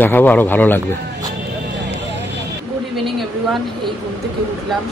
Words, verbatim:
দেখাবো, আরো ভালো লাগবে। Good evening everyone. এই ঘুম থেকে উঠলাম